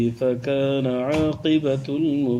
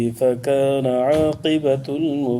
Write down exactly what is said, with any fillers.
فكان عاقبة المفسدين